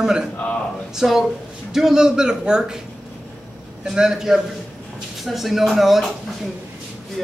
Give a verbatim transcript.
permanent. So do a little bit of work, and then if you have essentially no knowledge, you can